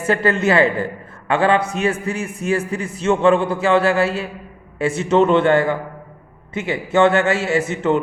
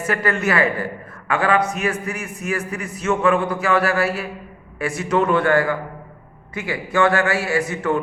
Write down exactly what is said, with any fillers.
एसेटल्डिहाइड है, अगर आप C H three C H three C ओ करोगे तो क्या हो जाएगा, ये एसीटोन हो जाएगा। ठीक है, क्या हो जाएगा, ये एसीटोन।